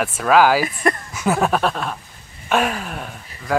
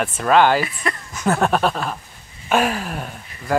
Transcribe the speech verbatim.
That's right.